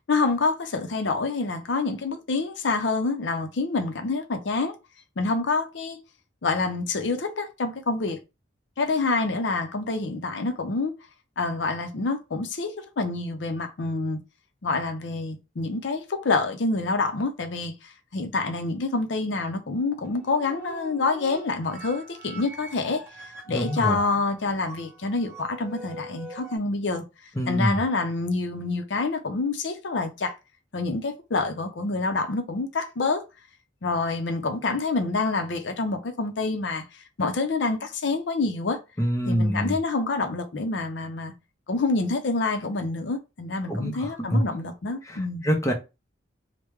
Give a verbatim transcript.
Nó hông có cái sự thay đổi hay là có những cái bước tiến xa hơn á, là khiến mình cảm thấy rất là chán. Mình hông có cái, gọi là, sự yêu thích á trong cái công việc. Cái thứ hai nữa là công ty hiện tại nó cũng, ờ, gọi là, nó cũng siết rất là nhiều về mặt, ừm, gọi là, về những cái phúc lợi cho người lao động á. Tại vì hiện tại là những cái công ty nào nó cũng cũng cố gắng nó gói ghém lại mọi thứ tiết kiệm nhất có thể để Đúng cho rồi. cho làm việc cho nó hiệu quả trong cái thời đại khó khăn bây giờ. Thành ra Ừm. nó làm nhiều nhiều cái nó cũng siết rất là chặt, rồi những cái phúc lợi của của người lao động nó cũng cắt bớt. Rồi mình cũng cảm thấy mình đang làm việc ở trong một cái công ty mà mọi thứ nó đang cắt xén quá nhiều á, thì mình cảm thấy Ừm. nó hông có động lực để mà mà mà cũng hông nhìn thấy tương lai của mình nữa, thành ra mình cũng Cũng thấy rất là mất động lực đó. Ừm. rất là